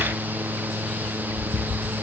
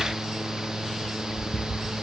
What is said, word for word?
(no speech)